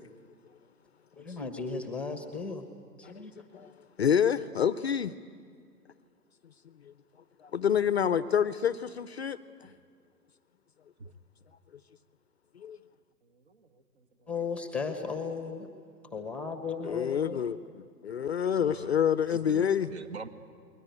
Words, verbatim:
It might be his last deal. Yeah, okay. What the nigga now, like thirty-six or some shit? Oh, Steph, oh, Kawhi. Yeah, yeah, that's era of the N B A.